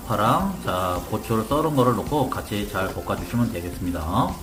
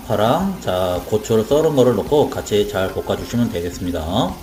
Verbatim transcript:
파랑 자 고추를 썰은 거를 넣고 같이 잘 볶아주시면 되겠습니다.